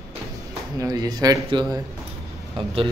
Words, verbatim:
ये साइड जो है अब्दुल